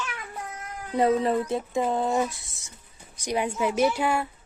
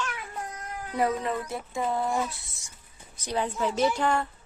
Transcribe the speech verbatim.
નવું નવું ટ્રેક્ટર શિવાંશભાઈ બેઠા